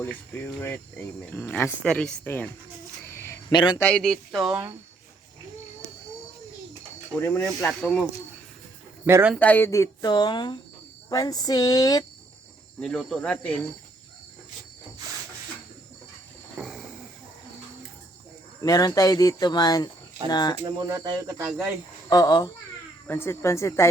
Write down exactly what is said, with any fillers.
Holy Spirit. Amen. Mm, asterisk na yan. Meron tayo ditong kunin mo na yung plato mo. Meron tayo ditong pansit. Niluto natin. Meron tayo dito man na... Pansit na muna tayo, Katagay. Oo. Pansit-pansit tayo.